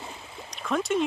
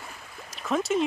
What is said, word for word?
Continue.